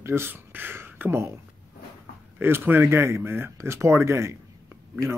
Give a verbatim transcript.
Just, come on. They just playing a game, man. It's part of the game, you know.